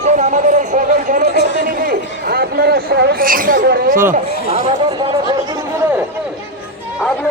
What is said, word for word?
আমাদের এই সকল জনপ্রতিনিধি আপনারা সহযোগিতা করেন আমাদের জনপ্রতিনিধিদের।